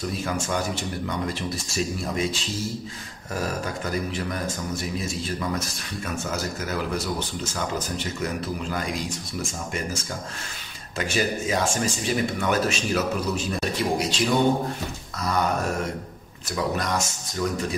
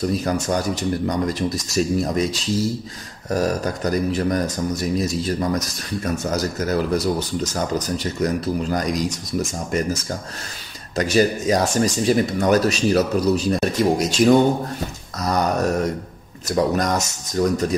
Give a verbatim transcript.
cestovních kanceláří, protože my máme většinou ty střední a větší, tak tady můžeme samozřejmě říct, že máme cestovní kanceláře, které odvezou osmdesát procent všech klientů, možná i víc, osmdesát pět procent dneska. Takže já si myslím, že my na letošní rok prodloužíme drtivou většinu a třeba u nás, si dovolím tvrdit,